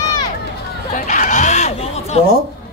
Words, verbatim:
뭐?